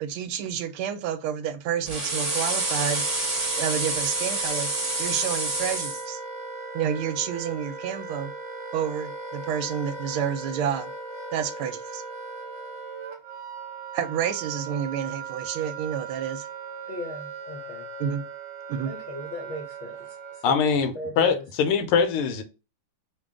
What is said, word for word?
but you choose your kinfolk over that person that's more qualified, of a different skin color, you're showing prejudice. You know, you're choosing your kinfolk over the person that deserves the job. That's prejudice. Racist is when you're being hateful as shit. You know what that is. Yeah, okay. Mm-hmm. Mm-hmm. Okay, well, that makes sense. So I mean, pre- to me, prejudice